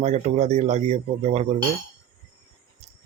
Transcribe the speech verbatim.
আমাকে টুকরা দিয়ে লাগিয়ে ব্যবহার করবে।